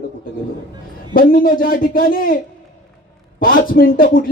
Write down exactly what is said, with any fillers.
बंदीनो ज्या ठिकाणी पाच मिनिटं